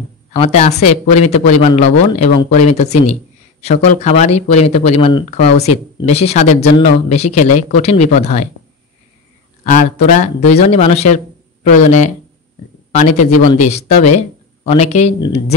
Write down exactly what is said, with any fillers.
আমাদের আছে পরিমিত পরিমাণ লবণ এবং পরিমিত চিনি। সকল খাবারই পরিমিত পরিমাণ খাওয়া উচিত। বেশি স্বাদের জন্য বেশি খেলে কঠিন বিপদ হয়। আর তোরা দুইজনই মানুষের প্রয়োজনে পানিতে জীবন দিস, তবে অনেকেই